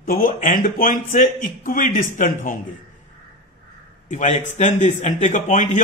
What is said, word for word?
तो वो and point से इक्वी डिस्टेंट होंगे। If I extend this and take a point here